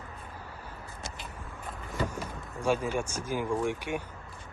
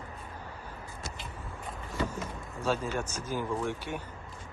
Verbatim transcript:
Задній ряд сидінь великий.